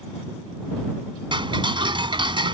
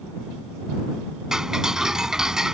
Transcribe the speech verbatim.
(no speech)